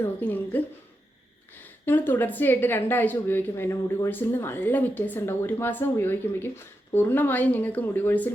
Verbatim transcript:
നോക്കി നിങ്ങൾക്ക് നിങ്ങൾ തുടർച്ചയായിട്ട് രണ്ടാഴ്ച ഉപയോഗിക്കുമ്പോൾ എൻ്റെ മുടി കൊഴിച്ചിലിന് നല്ല വ്യത്യാസം ഉണ്ടാവും. ഒരു മാസം ഉപയോഗിക്കുമ്പോഴേക്കും പൂർണ്ണമായും നിങ്ങൾക്ക് മുടി കൊഴിച്ചിൽ